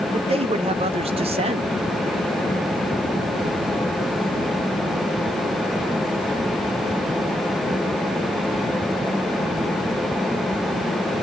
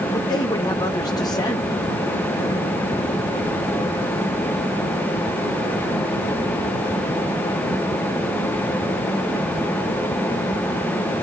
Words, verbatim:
but they would have others to send.